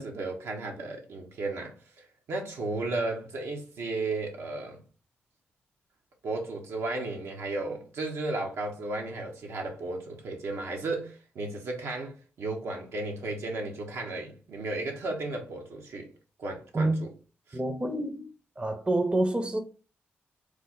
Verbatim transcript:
都有看他的影片呐、啊。那除了这一些呃博主之外，你你还有这就是老高之外，你还有其他的博主推荐吗？还是你只是看油管给你推荐的你就看而已？你没有一个特定的博主去关关注？我会呃多多数是